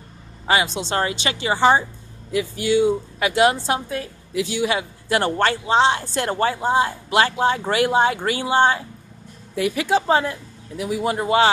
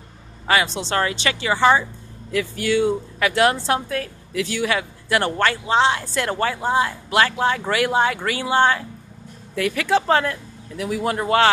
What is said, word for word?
I am so sorry. Check your heart. If you have done something, if you have done a white lie, said a white lie, black lie, gray lie, green lie, they pick up on it, and then we wonder why.